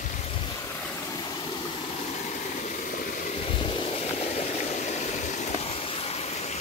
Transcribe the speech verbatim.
(no speech)